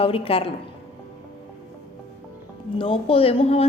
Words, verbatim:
fabricarlo. No podemos